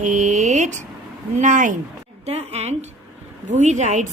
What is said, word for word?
eight, nine. The ant Bhui rides